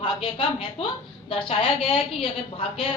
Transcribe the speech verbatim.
भाग्य का महत्व दर्शाया गया है कि अगर भाग्य